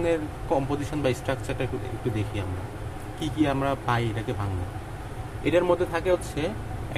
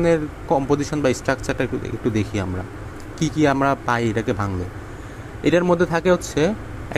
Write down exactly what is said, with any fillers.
এর কম্পোজিশন বা স্ট্রাকচারটা একটু একটু দেখি আমরা কি কি আমরা পাই এটাকে ভাঙলে। এটার মধ্যে থাকে হচ্ছে